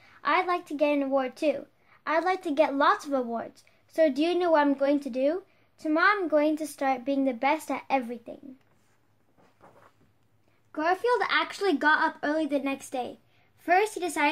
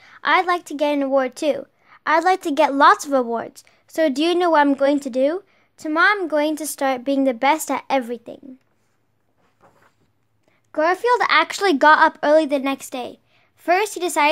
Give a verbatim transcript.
I'd like to get an award too. I'd like to get lots of awards. So do you know what I'm going to do? Tomorrow I'm going to start being the best at everything. Garfield actually got up early the next day. First, he decided